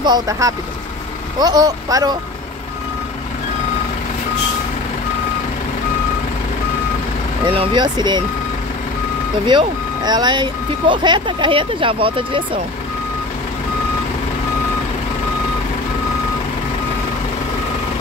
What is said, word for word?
Volta, rápido. Oh, oh, parou. Ele não viu a sirene. Tu viu? Ela ficou reta a carreta, já volta a direção.